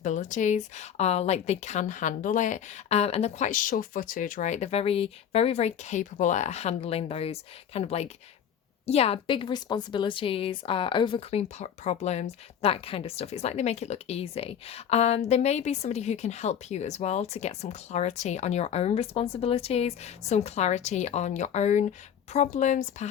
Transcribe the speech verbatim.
abilities are like they can handle it, um, and they're quite sure-footed, right? They're very very very capable at handling those kind of like yeah big responsibilities, uh, overcoming problems, that kind of stuff. It's like they make it look easy. Um, there may be somebody who can help you as well to get some clarity on your own responsibilities, some clarity on your own problems, perhaps